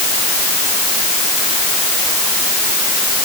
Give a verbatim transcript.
(no speech)